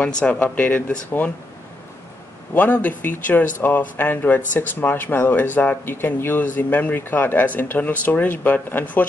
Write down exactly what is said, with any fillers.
Once I've updated this phone, one of the features of Android six Marshmallow is that you can use the memory card as internal storage, but unfortunately